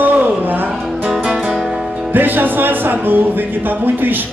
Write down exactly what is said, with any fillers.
Deixa só essa nuvem que está muito escura.